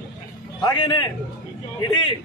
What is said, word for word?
ಹಾಗೇನೆ ಇಡೀ